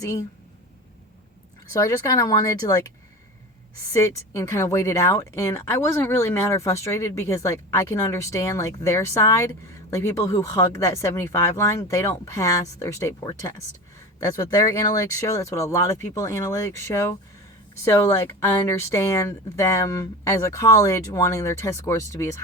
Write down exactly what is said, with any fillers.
So I just kind of wanted to like sit and kind of wait it out. And I wasn't really mad or frustrated because like I can understand like their side. Like people who hug that seventy-five line, they don't pass their state board test. That's what their analytics show. That's what a lot of people analytics show. So like I understand them as a college wanting their test scores to be as